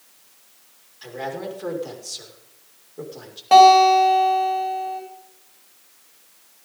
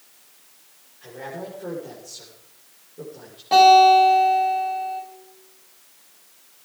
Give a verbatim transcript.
I'd rather infer that, sir, replied James.